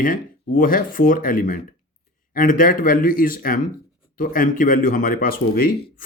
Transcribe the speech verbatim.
है वो है four element and that value is m, तो m की वैल्यू हमारे पास हो गई